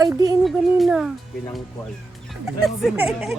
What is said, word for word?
Ay, di mo ganina. Binangkwal.